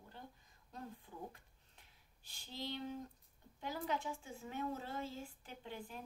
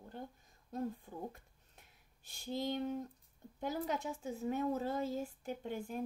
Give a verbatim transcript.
zmeură, un fruct și pe lângă această zmeură este prezent